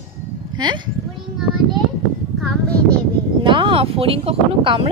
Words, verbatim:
হ্যাঁ ফড়িং আমাদের কামড়ে দেবে না ফড়িং কখনো কামড়ে